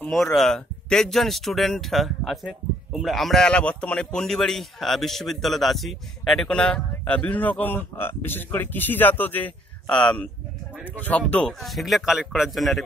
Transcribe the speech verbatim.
मोर तेईस जन स्टूडेंट आछे আমরা এলা বর্তমানে পন্ডিবাড়ি বিশ্ববিদ্যালয়ে আছি। এটা কোনা বিভিন্ন রকম বিশেষ করে কৃষিজাত যে শব্দ সেগুলো কালেক্ট করার জন্য